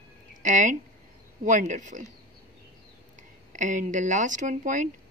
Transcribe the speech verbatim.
and wonderful. And the last one point,